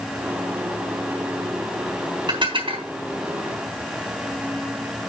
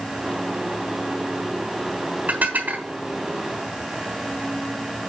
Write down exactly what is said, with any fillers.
(no speech)